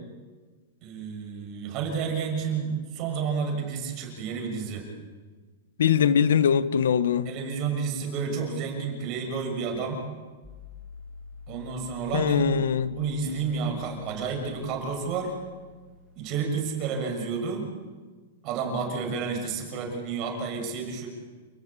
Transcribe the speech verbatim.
Ee, Halide Ergenç'in son zamanlarda bir dizi çıktı, yeni bir dizi. Bildim bildim de unuttum ne olduğunu. Televizyon dizisi, böyle çok zengin, playboy bir adam. Ondan sonra lan dedim, Hmm. bunu izleyeyim ya. Ka- Acayip de bir kadrosu var. İçerik de süpere benziyordu. Adam batıyor falan, işte sıfıra dinliyor, hatta eksiye düşüyor.